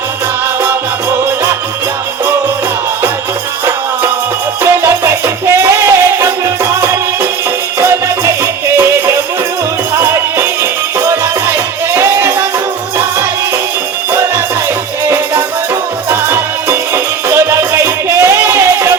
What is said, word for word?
(no speech)